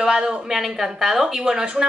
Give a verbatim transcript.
probado, me han encantado. Y bueno, es una